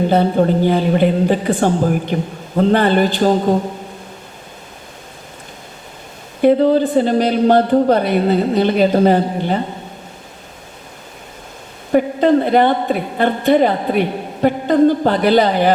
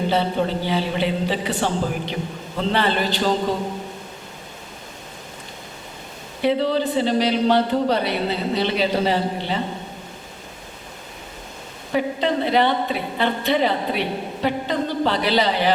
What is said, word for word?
ഉണ്ടാൻ തുടങ്ങിയാൽ ഇവിടെ എന്തൊക്കെ സംഭവിക്കും ഒന്ന് ആലോചിച്ച് നോക്കൂ. ഏതോ ഒരു സിനിമയിൽ മധു പറയുന്നത് നിങ്ങൾ കേട്ടെന്ന് അറിയില്ല. പെട്ടെന്ന് രാത്രി അർദ്ധരാത്രി പെട്ടെന്ന് പകലായ